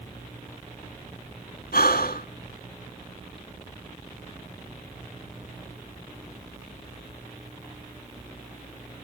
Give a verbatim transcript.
(no speech)